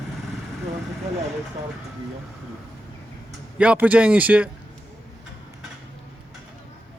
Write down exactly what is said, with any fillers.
Yapacağın işi